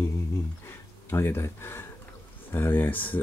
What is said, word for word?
Oh yeah, Dave. So yes,